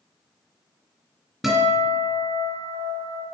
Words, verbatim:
(no speech)